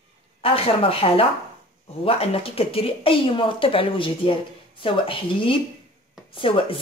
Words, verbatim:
اخر مرحله هو انك كديري اي مرطب على الوجه ديالك، سواء حليب سواء